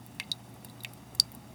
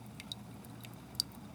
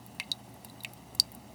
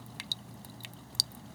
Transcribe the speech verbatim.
(no speech)